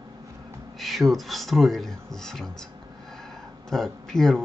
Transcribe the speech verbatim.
Счет встроили, засранцы. Так, первый.